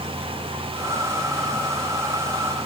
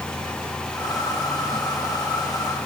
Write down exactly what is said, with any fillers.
(no speech)